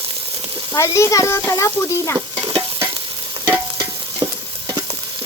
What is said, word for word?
മല്ലി, കറിവേപ്പില, പുതിന.